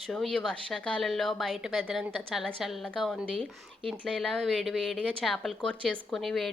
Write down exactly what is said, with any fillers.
ఈ వర్షాకాలంలో బయట వెదర్ అంతా చాలా చల్లగా ఉంది. ఇంట్లో ఇలా వేడి వేడిగా చేపల కూర చేసుకుని వేడి